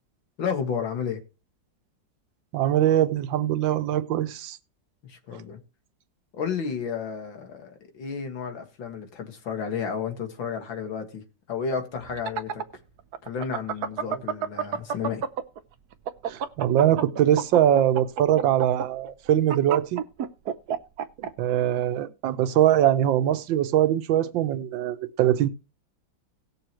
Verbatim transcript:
الأخبار عامل إيه؟ عامل ايه يا ابني؟ الحمد لله والله كويس. شكرا لله. قول لي آه، إيه نوع الأفلام اللي بتحب تتفرج عليها أو أنت بتتفرج على حاجة دلوقتي أو إيه أكتر حاجة عجبتك؟ كلمني عن ذوقك السينمائي. والله انا كنت لسه بتفرج على فيلم دلوقتي. آه بس هو يعني هو مصري، بس هو قديم شويه، اسمه من من ثلاثين